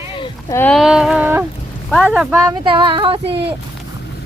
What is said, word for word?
เออป้าสับป้าไม่แต่ว่าเขาสิ